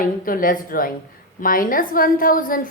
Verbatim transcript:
तो less drawing. Minus one thousand